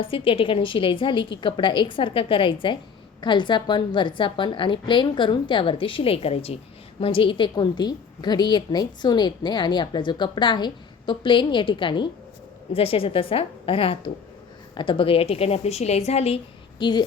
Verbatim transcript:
व्यवस्थित या ठिकाणी शिलाई झाली की कपडा एकसारखा करायचा आहे, खालचा पण वरचा पण, आणि प्लेन करून त्यावरती शिलाई करायची. म्हणजे इथे कोणती घडी येत नाही, चून येत नाही आणि आपला जो कपडा आहे तो प्लेन या ठिकाणी जशाचा तसा राहतो. आता बघा या ठिकाणी आपली शिलाई झाली की